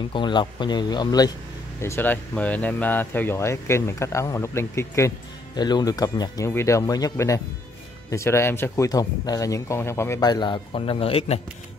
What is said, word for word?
những con lọc cũng như âm ly. Thì sau đây mời anh em theo dõi kênh bằng cách ấn vào nút đăng ký kênh để luôn được cập nhật những video mới nhất bên em. Thì sau đây em sẽ khui thùng. Đây là những con sản phẩm máy bay là con năm ngàn X này.